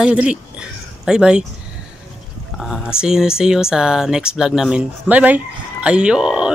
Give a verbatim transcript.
Tayo, dali. Bye-bye. Uh, see, see you sa next vlog namin. Bye-bye. Ayun.